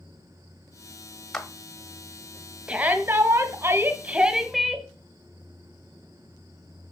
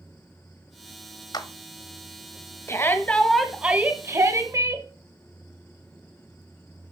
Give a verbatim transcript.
ten dollars? Are you kidding me?